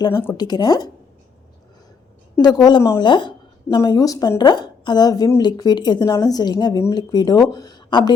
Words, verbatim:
இல்லை நான் கொட்டிக்கிறேன். இந்த கோல மாவில் நம்ம யூஸ் பண்ணுற அதாவது விம் லிக்விட் எதுனாலும் சரிங்க, விம் லிக்விடோ அப்படி